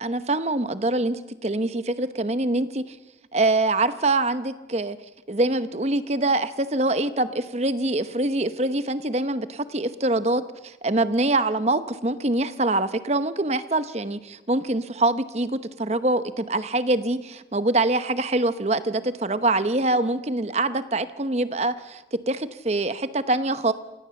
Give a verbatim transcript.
أنا فاهمة ومقدّرة اللي أنتِ بتتكلمي فيه، فكرة كمان إن أنتِ آآ عارفة عندِك آه، زي ما بتقولي كده إحساس اللي هو إيه، طب افرضي، افرضي، افرضي، فأنتِ دايمًا بتحطّي افتراضات مبنية على موقف ممكن يحصل على فكرة وممكن ما يحصلش، يعني ممكن صحابِك ييجوا تتفرّجوا تبقى الحاجة دي موجود عليها حاجة حلوة في الوقت ده تتفرّجوا عليها، وممكن القعدة بتاعتكم يبقى تتاخد في حتّة تانية خالص.